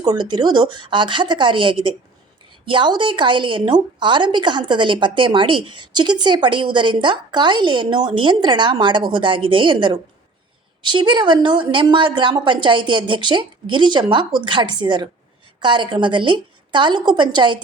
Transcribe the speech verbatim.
ಕೊಳ್ಳುತ್ತಿರುವುದು ಆಘಾತಕಾರಿಯಾಗಿದೆ. ಯಾವುದೇ ಕಾಯಿಲೆಯನ್ನು ಆರಂಭಿಕ ಹಂತದಲ್ಲಿ ಪತ್ತೆ ಮಾಡಿ ಚಿಕಿತ್ಸೆ ಪಡೆಯುವುದರಿಂದ ಕಾಯಿಲೆಯನ್ನು ನಿಯಂತ್ರಣ ಮಾಡಬಹುದಾಗಿದೆ ಎಂದರು. ಶಿಬಿರವನ್ನು ನೆಮ್ಮಾರ್ ಗ್ರಾಮ ಪಂಚಾಯಿತಿ ಅಧ್ಯಕ್ಷೆ ಗಿರಿಜಮ್ಮ ಉದ್ಘಾಟಿಸಿದರು. ಕಾರ್ಯಕ್ರಮದಲ್ಲಿ ತಾಲೂಕು ಪಂಚಾಯಿತಿ